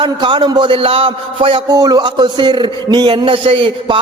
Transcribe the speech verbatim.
காணும் போதெல்லாம் ஃபயகூலு அக்ஸிர், நீ என்ன செய்,